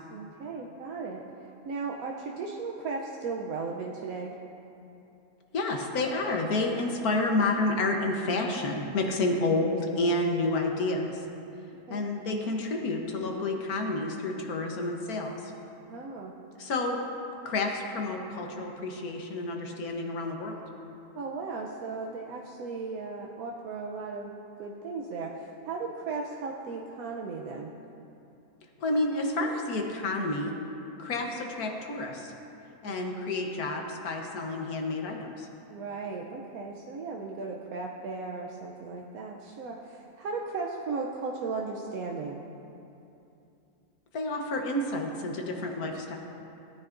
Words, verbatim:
Okay, got it. Now, are traditional crafts still relevant today? Yes, they are. They inspire modern art and fashion, mixing old and new ideas. Okay. And they contribute to local economies through tourism and sales. Oh. So, crafts promote cultural appreciation and understanding around the world. Oh, wow. So they actually uh, offer a lot of good things there. How do crafts help the economy then? Well, I mean, as far as the economy, crafts attract tourists and create jobs by selling handmade items. Right, okay. So yeah, when you go to a craft fair or something like that, sure. How do crafts promote cultural understanding? They offer insights into different lifestyles.